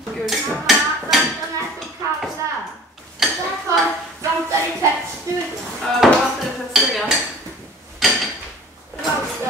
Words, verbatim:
Mamma, vatten är så kalla. Därför vantar i tvättstugan. Ja, jag vantar i tvättstugan.